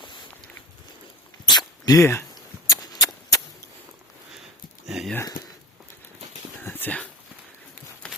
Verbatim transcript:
Є. Є, є. Це.